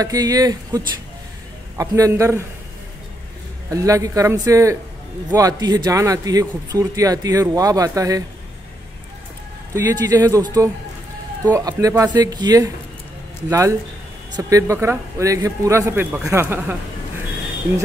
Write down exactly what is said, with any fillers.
कि ये कुछ अपने अंदर अल्लाह की करम से वो आती है, जान आती है, खूबसूरती आती है, रुआब आता है। तो ये चीज़ें हैं दोस्तों। तो अपने पास एक ये लाल सफ़ेद बकरा और एक है पूरा सफ़ेद बकरा